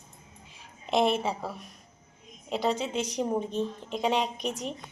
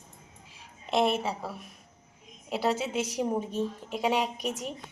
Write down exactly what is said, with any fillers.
এই দেখো, এটা হচ্ছে দেশি মুরগি। এখানে এক কেজি